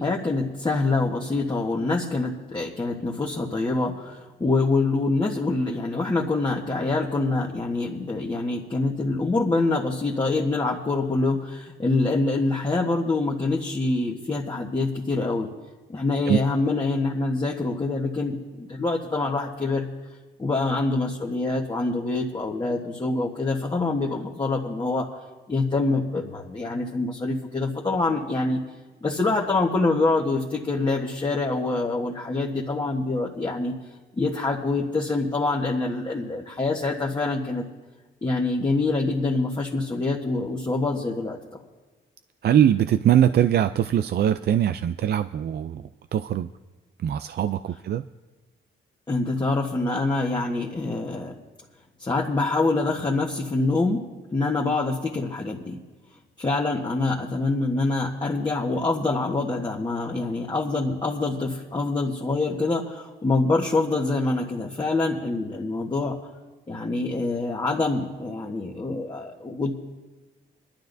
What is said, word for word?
الحياة كانت سهلة وبسيطة والناس كانت كانت نفوسها طيبة و وال والناس وال يعني وإحنا كنا كعيال كنا يعني ب يعني كانت الأمور بيننا بسيطة إيه بنلعب كورة كل يوم، ال ال الحياة برضه ما كانتش فيها تحديات كتير أوي، إحنا إيه هَمّنا إيه إن إحنا نذاكر وكده، لكن دلوقتي طبعًا الواحد كبر وبقى عنده مسؤوليات وعنده بيت وأولاد وزوجة وكده، فطبعًا بيبقى مطالب إن هو يهتم ب ب يعني في المصاريف وكده، فطبعًا يعني بس الواحد طبعًا كل ما بيقعد ويفتكر لعب الشارع و والحاجات دي طبعًا بيقعد يعني يضحك ويبتسم طبعًا لأن ال ال الحياة ساعتها فعلًا كانت يعني جميلة جدًا وما فيهاش مسؤوليات و وصعوبات زي دلوقتي طبعًا. هل بتتمنى ترجع طفل صغير تاني عشان تلعب و وتخرج مع أصحابك وكده؟ أنت تعرف إن أنا يعني آآ ساعات باحاول أدخّل نفسي في النوم إن أنا باقعد أفتكر الحاجات دي، فعلًا أنا أتمنى إن أنا أرجع وأفضل على الوضع ده، ما يعني أفضل أفضل طفل، أفضل صغير كده وما أكبرش وأفضل زي ما أنا كده، فعلًا ال الموضوع يعني آآ عدم يعني آآ وجود